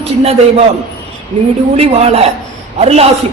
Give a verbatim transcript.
சின்ன தெய்வம் நீடூழி வாழ அருளாசி